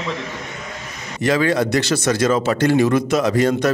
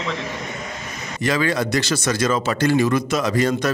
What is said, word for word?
यावेळी अध्यक्ष सर्जेराव पाटील, निवृत्त अभियंता